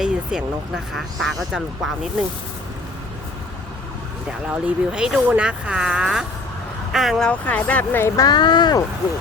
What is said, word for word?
ได้ยินเสียงนกนะคะตาก็จะลุกวาวนิดนึงเดี๋ยวเรารีวิวให้ดูนะคะอ่างเราขายแบบไหนบ้าง